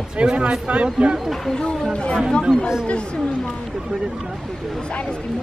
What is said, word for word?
Et oui, mein Freund. Ja.